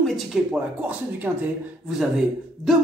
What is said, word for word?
Mes tickets pour la course du Quintet, vous avez deux